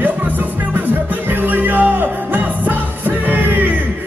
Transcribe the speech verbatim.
Я прошу смелых, это милая на самом